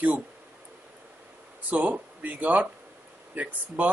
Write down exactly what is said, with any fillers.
cube. So we got x bar